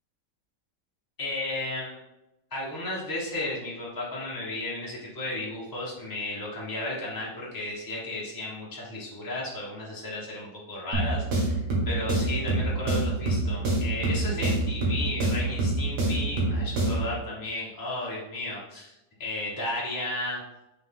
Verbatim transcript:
Eh, Algunas veces mi papá cuando me veía en ese tipo de dibujos me lo cambiaba el canal porque decía que decían muchas lisuras o algunas escenas eran un poco raras, pero sí, también recuerdo haberlos visto. Eh, eso es de M T V, Ren y Stimpy, me ha hecho acordar también, oh Dios mío, eh, Daria.